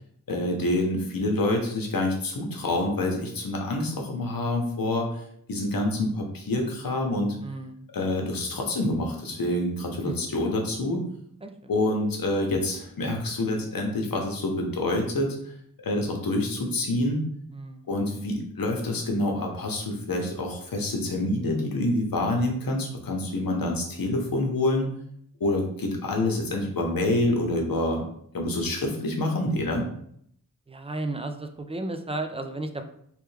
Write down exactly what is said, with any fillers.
äh, den viele Leute sich gar nicht zutrauen, weil sie echt so 'ne Angst auch immer haben vor diesem ganzen Papierkram und, Mhm. äh, du hast es trotzdem gemacht, deswegen Gratulation dazu. Dankeschön. Und, äh, jetzt merkst du letztendlich, was es so bedeutet, äh, das auch durchzuziehen. Mhm. Und wie läuft das genau ab? Hast du vielleicht auch feste Termine, die du irgendwie wahrnehmen kannst oder kannst du jemanden ans Telefon holen oder geht alles letztendlich über Mail oder über ja, musst du es schriftlich machen? Ne, ne? Jein, also das Problem ist halt also wenn ich da